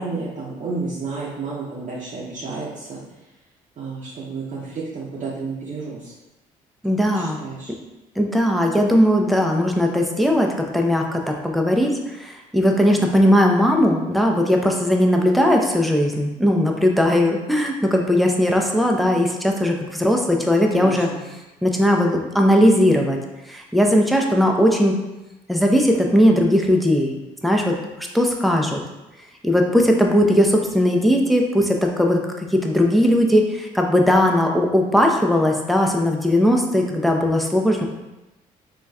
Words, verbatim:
там, он не знает, мама там дальше обижается, а, чтобы конфликт там куда-то не перерос. Как ты Да, считаешь? да, я думаю, да, нужно это сделать, как-то мягко так поговорить. И вот, конечно, понимаю маму, да, вот я просто за ней наблюдаю всю жизнь, ну, наблюдаю, ну, как бы я с ней росла, да, и сейчас уже как взрослый человек я уже Конечно. начинаю вот анализировать. Я замечаю, что она очень зависит от мнения других людей. Знаешь, вот что скажут. И вот пусть это будут ее собственные дети, пусть это как бы какие-то другие люди, как бы да, она у- упахивалась, да, особенно в девяностые, когда было сложно,